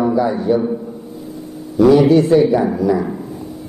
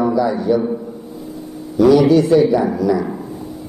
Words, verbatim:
ကရုပ်မြင်သိစိတ်ကနာ